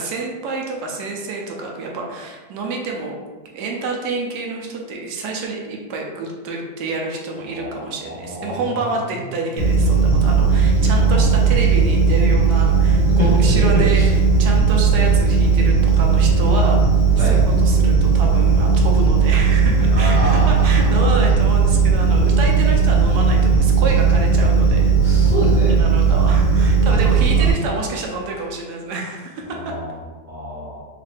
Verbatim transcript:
先輩とか先生とかやっぱ飲めてもエンターテイン系の人って最初に一杯グッと言ってやる人もいるかもしれないです。でも本番は絶対できないです。そんなことあのちゃんとしたテレビに出るようなこう後ろでちゃんとしたやつ弾いてるとかの人はそういうことすると多分飛ぶので飲まないと思うんですけど、あの歌い手の人は飲まないと思います。声が枯れちゃうので。そうですね。なるほど。多分でも弾いてる人はもしかしたら飲んでるかもしれないですね。